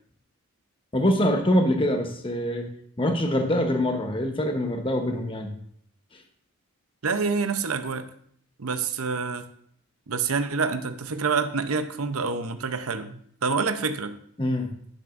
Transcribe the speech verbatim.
وبص انا رحتهم قبل كده، بس آه، ما رحتش الغردقه غير مره. ايه الفرق بين الغردقه وبينهم يعني؟ لا، هي هي نفس الأجواء. بس آه، بس يعني لا، انت انت فكرة بقى تنقي لك فندق او منتجع حلو. طب اقول لك فكرة. امم